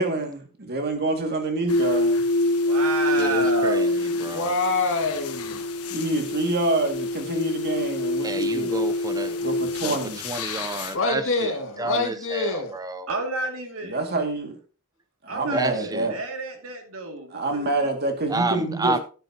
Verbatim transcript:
Jalen, Jalen going to his underneath guy. Wow. That's crazy, bro. Why? You need three yards to continue the game. And you go for the go for twenty, twenty yards. Right that there. Right there. Hell, bro. I'm not even. That's how you. I'm, I'm not mad at that. Mad at that though. I'm mad at that because you can. I,